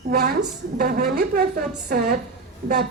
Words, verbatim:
Once the Holy Prophet said that